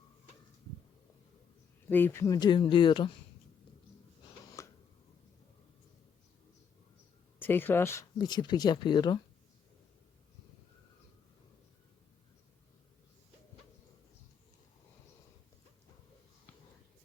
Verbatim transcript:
Ve ipimi düğümlüyorum. Tekrar bir kirpik yapıyorum.